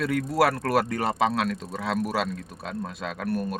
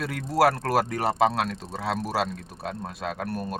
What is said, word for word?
ribuan keluar di lapangan itu berhamburan gitu kan, masa kan mau